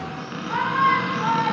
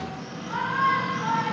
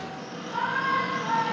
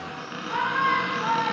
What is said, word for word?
(no speech)